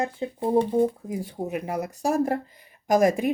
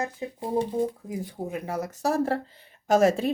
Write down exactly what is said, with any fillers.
перший колобок, він схожий на Олександра, але трішки